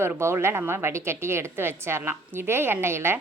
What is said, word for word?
ஒரு பவுலில் நம்ம வடிகட்டி எடுத்து வச்சிடலாம். இதே எண்ணெயில்